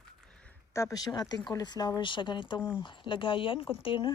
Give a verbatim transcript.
Tapos yung ating cauliflower sa ganitong lagayan, container.